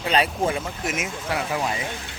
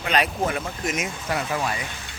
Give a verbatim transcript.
หลายขวดแล้วเมื่อคืนนี้สนั่นสวัย